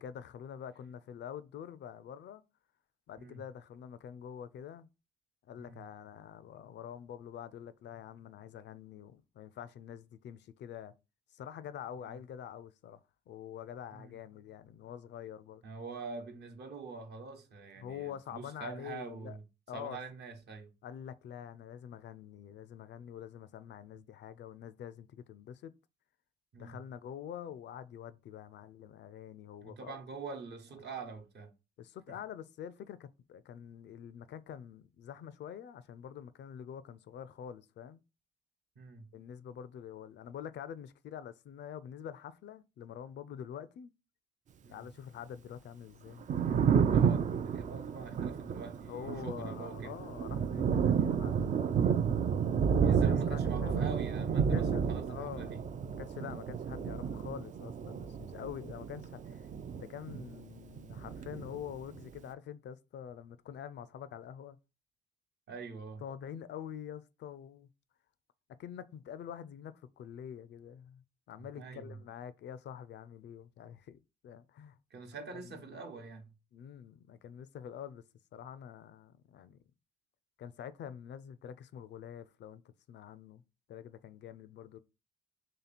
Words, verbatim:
كده دخلونا بقى، كنا في الاوت دور بقى بره. بعد كده مم. دخلونا مكان جوه كده. قال لك مم. انا، مروان بابلو بعد يقول لك لا يا عم انا عايز اغني وما ينفعش الناس دي تمشي كده. الصراحه جدع قوي، عيل مم. جدع قوي الصراحه، وهو جدع مم. جامد يعني من هو صغير برضه. هو بالنسبة له هو خلاص يعني هو صعبان الفلوس خانقة عليه، لا وصعبان اه على ص- الناس، أيوة. قال لك لا انا لازم اغني، لازم اغني ولازم اسمع الناس دي حاجه، والناس دي لازم تيجي تنبسط. مم. دخلنا جوه وقعد يودي بقى يا معلم اغاني هو بقى. وطبعا جوه الصوت أعلى وبتاع. الصوت اعلى، بس هي الفكره كانت، كان المكان كان زحمه شويه عشان برضو المكان اللي جوه كان صغير خالص، فاهم؟ مم. بالنسبه برضو اللي هو انا بقول لك العدد مش كتير على اساس ان هي، وبالنسبه للحفله لمروان بابلو دلوقتي، تعال شوف العدد دلوقتي عامل ازاي. اه الدنيا بقى طبعا اختلفت دلوقتي، هو شهرة بقى وكده. اه راح في حته تانية يا معلم. يعني زمان ما الناس كانش راحت معروف له. قوي لما ما انت كانش مثلا حضرت الحفلة اه دي. ما كانش لا ما كانش حد يعرفه خالص اصلا، مش مش قوي ده، ما كانش. ده كان حرفيا هو ويجز كده، عارف انت يا اسطى لما تكون قاعد مع اصحابك على القهوه ايوه. متواضعين قوي يا اسطى و... اكنك بتقابل واحد زميلك في الكليه كده، عمال يتكلم ايوه معاك ايه يا صاحبي عامل ايه ومش عارف ايه بتاع. كانوا ساعتها لسه في كان الاول يعني. امم كان لسه في الاول، بس الصراحه انا يعني كان ساعتها منزل تراك اسمه الغلاف، لو انت تسمع عنه التراك ده كان جامد برضو.